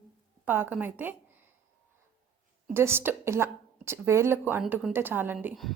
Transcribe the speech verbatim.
పాకం అయితే జస్ట్ ఇలా వేళ్ళకు అంటుకుంటే చాలండి.